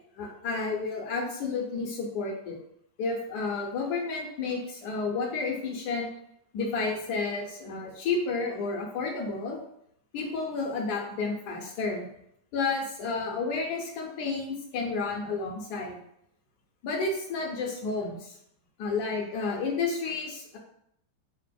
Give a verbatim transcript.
Uh, I will absolutely support it. If uh, government makes uh, water efficient devices uh, cheaper or affordable, people will adopt them faster. Plus, uh, awareness campaigns can run alongside. But it's not just homes. Uh, like uh, industries